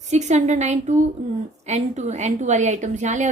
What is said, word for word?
six under nine to N to N to वाली items यहाँ ले